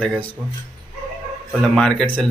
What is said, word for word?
इसको मतलब मार्केट से